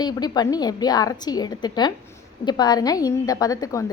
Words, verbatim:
இப்படி பண்ணி எப்படியோ அரைச்சி எடுத்துட்டேன். இங்கே பாருங்கள், இந்த பதத்துக்கு வந்து